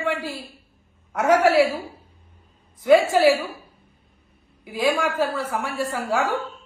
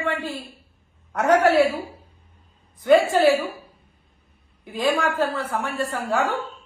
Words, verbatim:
అర్హత లేదు, స్వేచ్ఛ లేదు. ఇది ఏమాత్రం కూడా సమంజసం కాదు.